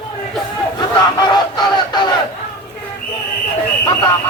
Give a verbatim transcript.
জুতা মারো তালে তালে জুতা